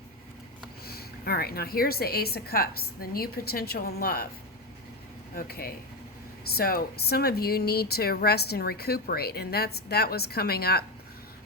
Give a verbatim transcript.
All right, now here's the Ace of Cups, the new potential in love. Okay, so some of you need to rest and recuperate, and that's that was coming up